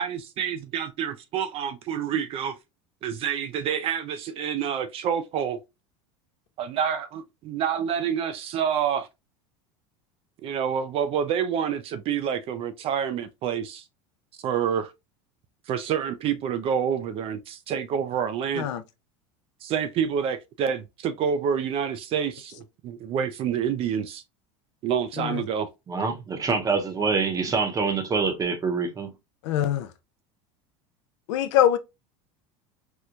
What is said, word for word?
United States got their foot on Puerto Rico is they that they have us in a chokehold, uh, not not letting us, uh, you know, well, well, they want it to be like a retirement place for for certain people to go over there and take over our land. Huh. Same people that that took over United States away from the Indians a long time Mm. ago. Well, if Trump has his way, you saw him throwing the toilet paper, Rico. Uh, Rico,